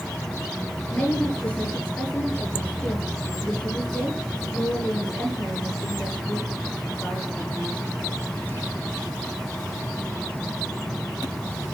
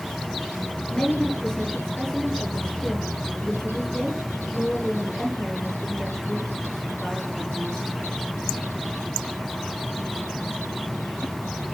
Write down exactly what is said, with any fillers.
Many have presented specimens of the skin, which was built early in the empire was industrial environment.